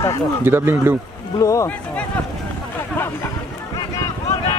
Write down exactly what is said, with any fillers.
Kita bling blue. Blue.